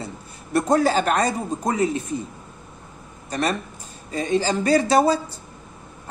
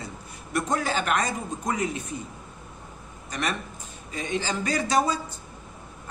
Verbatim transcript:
بكل ابعاده بكل اللي فيه. تمام. الامبير دوت